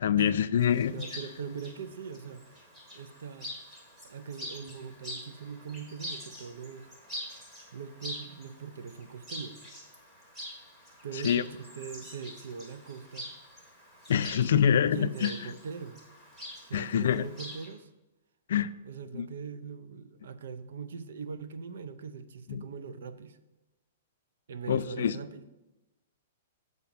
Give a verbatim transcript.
también. Pero, pero, pero mira que sí, o sea, está, acá en Bogotá existe muy común que todos los, los, los porteros son costeños. Entonces, sí. Usted se exigió la costa, se tiene porteros. ¿Porteros? O sea, creo que lo, acá es como un chiste, igual que me imagino que es el chiste como de los rapis. En Uf, Venezuela sí, es rapi.